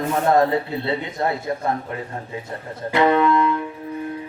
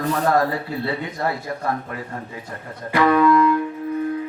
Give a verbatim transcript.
मला आलं की लगेच आईच्या कान पडे खांते चटाचट.